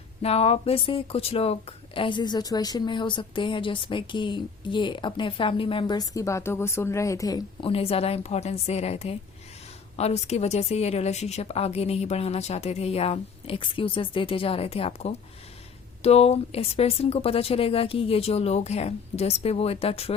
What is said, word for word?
ना आप में से कुछ लोग ऐसी सिचुएशन में हो सकते हैं जिसमें कि ये अपने फैमिली मेंबर्स की बातों को सुन रहे थे, उन्हें ज़्यादा इम्पोर्टेंस दे रहे थे और उसकी वजह से ये रिलेशनशिप आगे नहीं बढ़ाना चाहते थे या एक्सक्यूजेस देते जा रहे थे आपको। तो इस पर्सन को पता चलेगा कि ये जो लोग हैं जिस पे वो इतना